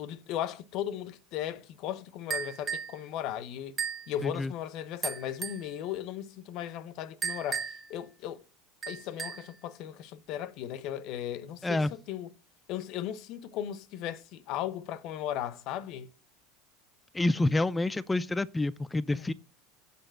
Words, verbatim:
Eu acho que todo mundo que, tem, que gosta de comemorar aniversário tem que comemorar. E, e eu vou nas comemorações de aniversário. Mas o meu, eu não me sinto mais na vontade de comemorar. Eu, eu, isso também é uma questão que pode ser uma questão de terapia, né? Que é, eu não sei é. se eu tenho... Eu, eu não sinto como se tivesse algo pra comemorar, sabe? Isso realmente é coisa de terapia, porque define